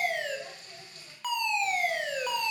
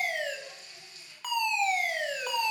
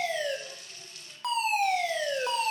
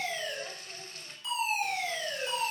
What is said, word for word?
(no speech)